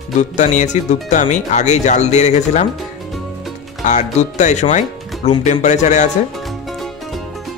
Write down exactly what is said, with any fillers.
দুধটা নিয়েছি, দুধটা আমি আগেই জাল দিয়ে রেখেছিলাম আর দুধটা এই সময় রুম টেম্পারেচারে আছে।